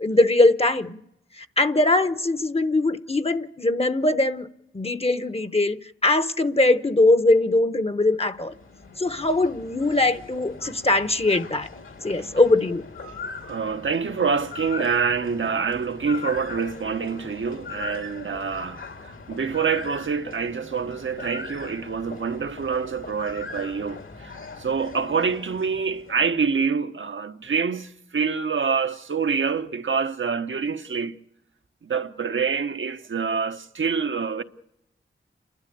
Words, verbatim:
in the real time. And there are instances when we would even remember them detail to detail as compared to those when we don't remember them at all. So, how would you like to substantiate that? So, yes, over to you. Uh, thank you for asking, and uh, I'm looking forward to responding to you. And uh, before I proceed, I just want to say thank you. It was a wonderful answer provided by you. So, according to me, I believe uh, dreams feel uh, so real because uh, during sleep, the brain is uh, still uh,